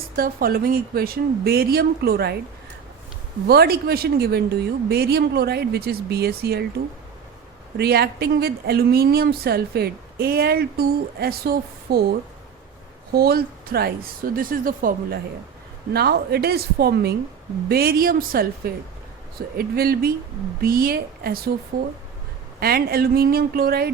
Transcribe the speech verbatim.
the following equation: barium chloride, word equation given to you, barium chloride which is B a C l two reacting with aluminium sulfate A l two S O four whole thrice. So this is the formula here. Now it is forming barium sulfate, so it will be B a S O four and aluminium chloride